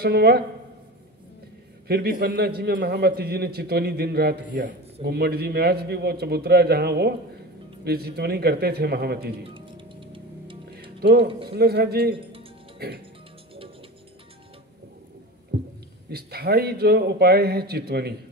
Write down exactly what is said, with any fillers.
हुआ। फिर भी पन्ना जी में महामती जी ने चितौनी दिन रात किया। गुम्मट जी में आज भी वो चबूतरा जहां वो चितौनी करते थे महामती जी। तो सुंदर साहब जी स्थायी जो उपाय है चितौनी,